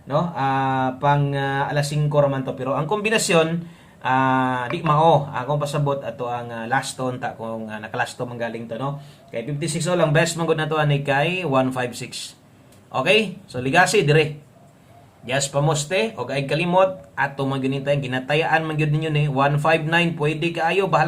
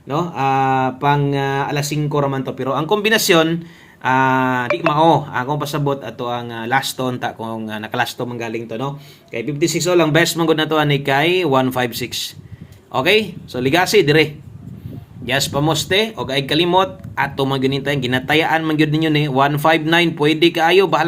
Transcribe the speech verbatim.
no? Uh, pang uh, alas singko raman to. Pero ang kombinasyon, Uh, di mao akong pasabot ato ang uh, last ton ta kung uh, naka-last ton manggaling to, no? Kay fifty-six all ang best mangod na to ani kay one fifty-six. Okay? So ligasi dire. Yes pamoste o kay kalimot ato man ginitay ginatayaan man gyud ninyo ni one fifty-nine pwede kaayo.